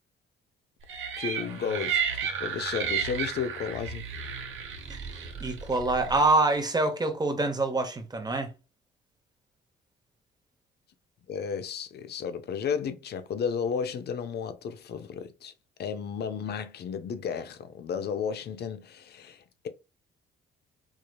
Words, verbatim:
Que o dois. Deixa eu ver, já viste o Equalizer? Equalizer. Ah, isso é aquele com o Denzel Washington, não é? É, isso, ora, para já digo já que o Denzel Washington é o meu ator favorito. É uma máquina de guerra. O Denzel Washington